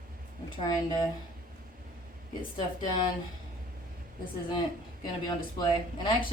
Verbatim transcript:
I'm trying to get stuff done. This isn't going to be on display. And actually